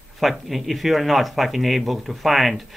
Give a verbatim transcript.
if you are not fucking able to find